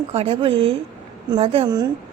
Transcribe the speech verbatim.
கடவுள் மதம்